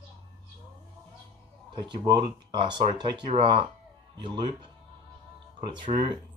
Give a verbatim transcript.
Take your welded, uh, sorry, take your uh, your loop, put it through